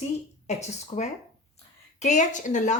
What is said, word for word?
C H square, K H in the last